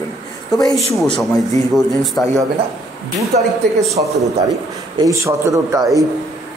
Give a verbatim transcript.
তবে এই শুভ সময় দীর্ঘদিন স্থায়ী হবে না। দু তারিখ থেকে সতেরো তারিখ, এই সতেরোটা এই